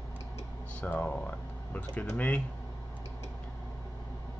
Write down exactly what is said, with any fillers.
So looks good to me.